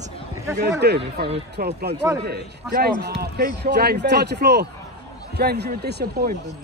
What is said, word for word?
What are you going to do in front of twelve blokes on the pitch? James, keep trying. James, touch the floor. James, you're a disappointment.